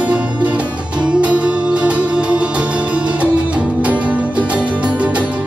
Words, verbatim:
(no speech)